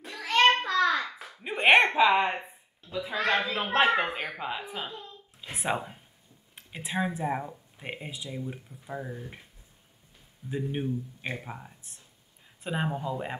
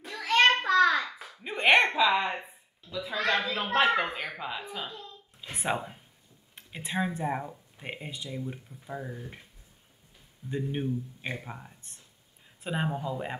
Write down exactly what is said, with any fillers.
New AirPods. New AirPods? But turns out you don't like those AirPods, huh? So, it turns out that S J would have preferred the new AirPods. So now I'm on hold with Apple